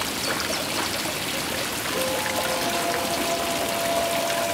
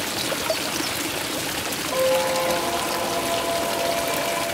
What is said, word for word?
(no speech)